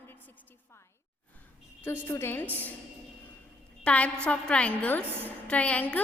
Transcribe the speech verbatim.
So students, types of triangles. Triangle